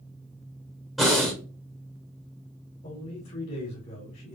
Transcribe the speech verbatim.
Only three days ago, she